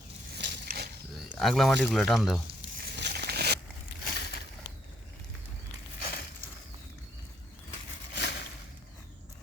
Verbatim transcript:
আগলা মাটিগুলো টান দাও।